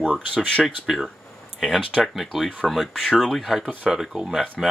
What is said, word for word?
works of Shakespeare, and technically from a purely hypothetical mathematical